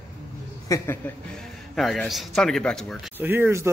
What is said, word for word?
All right, guys, time to get back to work. So here's the